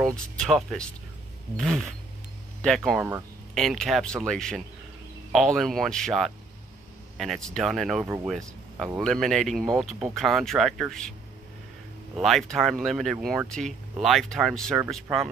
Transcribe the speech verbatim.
world's toughest deck armor encapsulation all in one shot, and it's done and over with, eliminating multiple contractors, lifetime limited warranty, lifetime service promise.